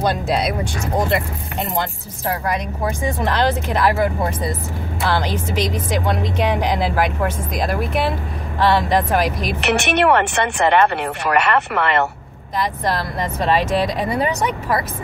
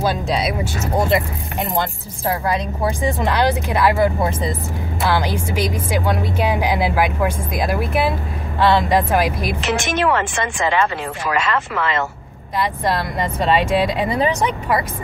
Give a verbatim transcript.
one day when she's older and wants to start riding horses. When I was a kid, I rode horses. Um, I used to babysit one weekend and then ride horses the other weekend. Um, that's how I paid for Continue it. on Sunset Avenue for a half mile. That's, um, that's what I did. And then there's like parks